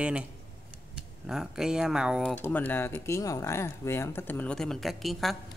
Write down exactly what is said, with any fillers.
này. Đó, cái màu của mình là cái kiến màu đá, về không thích thì mình có thể mình cắt kiến khác.